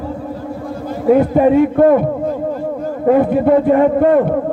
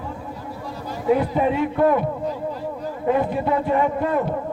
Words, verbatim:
इस तारीख को, इस जिद्दोजहद को